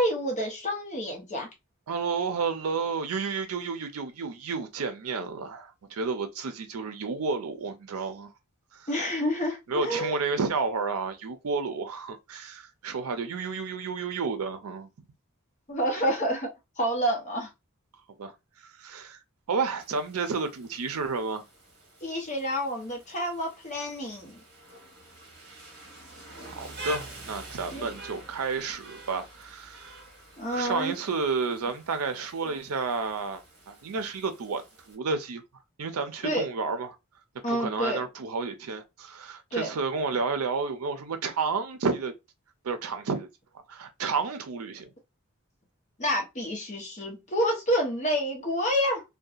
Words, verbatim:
废物的双语言家。Hello Hello， 又又又又又又又又又见面了。我觉得我自己就是油锅卤，你知道吗？没有听过这个笑话啊，油锅卤，说话就又又又又又又又的，嗯。好冷啊。好吧，好吧，咱们这次的主题是什么？继续聊我们的 travel planning。好的，那咱们就开始吧。嗯、上一次咱们大概说了一下，应该是一个短途的计划，因为咱们去动物园嘛，也不可能在那儿住好几天。嗯、这次跟我聊一聊有没有什么长期的，不是长期的计划，长途旅行。那必须是波士顿，美国呀。